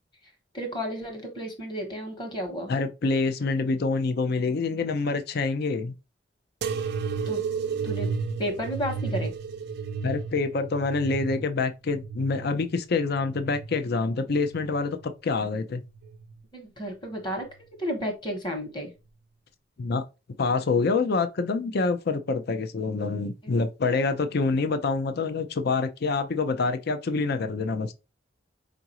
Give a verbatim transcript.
तेरे कॉलेज वाले तो प्लेसमेंट देते हैं, उनका क्या हुआ? अरे प्लेसमेंट भी तो उन्हीं को मिलेगी जिनके नंबर अच्छे आएंगे। तो तूने पेपर भी पास नहीं करे? अरे पेपर तो मैंने ले दे के बैक के, मैं अभी किसके एग्जाम थे, बैक के एग्जाम थे, प्लेसमेंट वाले तो कब के आ गए थे। तूने घर पे बता रखा है कि तेरे बैक के एग्जाम थे? ना, पास हो गया, उस बात खत्म, क्या फर्क पड़ता है किसी को, मतलब पड़ेगा तो क्यों नहीं बताऊंगा, तो मतलब छुपा रखी है आप ही को बता रखी है, आप चुगली ना कर देना बस।